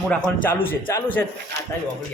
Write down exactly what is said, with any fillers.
રાખવાનું ચાલુ છે ચાલુ છે આ તારી ઓગળી